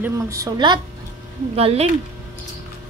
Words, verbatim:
Magsulat. Galing.